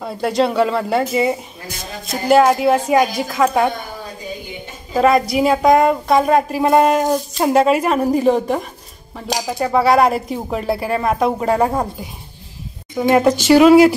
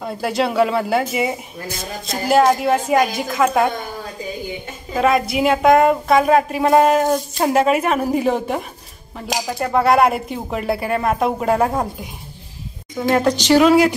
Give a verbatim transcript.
इथलं जंगलमधलं जे तिथले आदिवासी आजी खातात. तर आजीने आता काल रात्री मला संध्याकाळीच आणून दिलं होतं. म्हटलं आता त्या बघायला आलेत की उकडलं की नाही, मग आता उकडायला घालते. तुम्ही आता चिरून घेतली